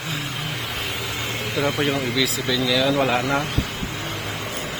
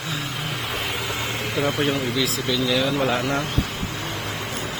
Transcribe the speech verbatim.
Ito na po yung ibig sabihin ngayon, wala na.